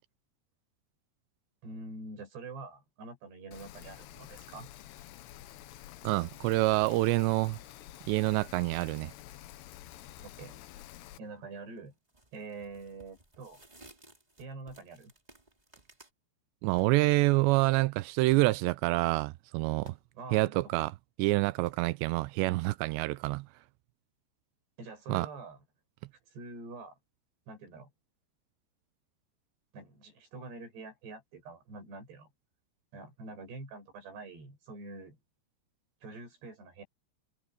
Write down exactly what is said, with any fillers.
うーん、じゃあそれはあなたの家の中にあるものですか？うん、これは俺の家の中にあるね。OK。家の中にある。えー、っと、部屋の中にある。まあ俺はなんか一人暮らしだから、その部屋とか家の中とかないけど、まあ部屋の中にあるかな。じゃあそれは、普通は、なんて言うんだろう。何人が寝る部屋、部屋っていうか、ななんていうのいやなんか玄関とかじゃない、そういう居住スペースの部屋